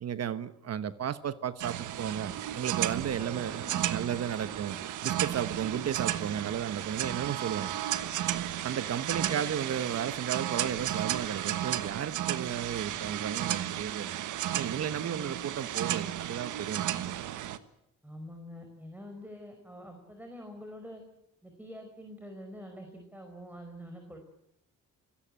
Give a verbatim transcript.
நீங்க க அந்த பாஸ் பாஸ் பாக்கு சாப்பிட்டு போங்க. உங்களுக்கு வந்து எல்லாமே நல்லதே நடக்கும். Biscuit சாப்பிட்டுக்கோங்க, good day சாப்பிட்டுக்கோங்க. நல்லதா நடக்கும்ன்னு என்னென்னமோ சொல்லுவாங்க. அந்த கம்பெனிக்காவது இவங்க வேலை செஞ்சாவது பரவால்ல, ஏதாச்சும் வருமானம் கிடைக்கும். இவங்க யாருக்கு பண்றாங்கன்னு எனக்கு தெரியவே இல்ல. ஆனா இவங்கள நம்பி உங்களோட கூட்டம் போகுது. அதுதான் பெரிய விஷயம். ஆமாங்க. ஏன்னா வந்து அ அப்பதானே அவங்களோட இந்த டிஆர்பின்றது வந்து நல்லா ஹிட் ஆகும். அதனால போல.